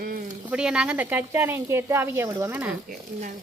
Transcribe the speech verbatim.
இப்படியே நாங்கள் இந்த கச்சானையும் சேர்த்து அவிக்க விடுவோம். என்ன